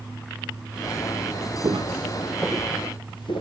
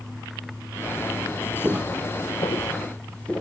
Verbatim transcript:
(no speech)